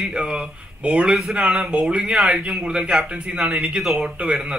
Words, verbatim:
ബൗളേഴ്സിനാണ് bowling ആയിരിക്കും കൂടുതൽ captaincy എന്നാണ് എനിക്ക് തോട്ട് വരുന്നത്.